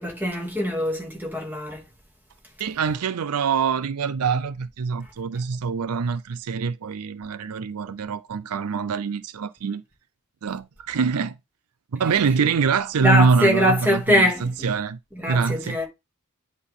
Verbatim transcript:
perché anch'io ne avevo sentito parlare. Sì, anch'io dovrò riguardarlo perché esatto, adesso stavo guardando altre serie, poi magari lo riguarderò con calma dall'inizio alla fine. Esatto. Va bene, ti ringrazio Eleonora Grazie, allora per grazie la a te. conversazione. Grazie a Grazie. te.